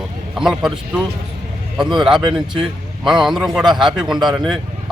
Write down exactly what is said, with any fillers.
అమలు పరుస్తూ పంతొమ్మిది యాభై నుంచి మనం అందరం కూడా హ్యాపీగా ఉండాలని